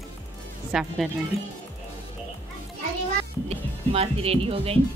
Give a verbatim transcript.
साफ कर रहे हैं। मासी रेडी हो गई।